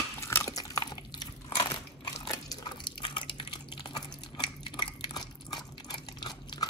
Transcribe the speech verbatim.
(no speech)